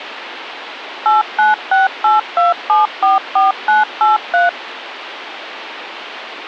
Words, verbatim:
(no speech)